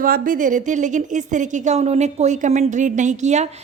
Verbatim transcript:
जवाब भी दे रहे थे, लेकिन इस तरीके का उन्होंने कोई कमेंट रीड नहीं किया।